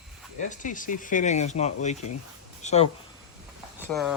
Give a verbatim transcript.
The S T C fitting is not leaking. So, so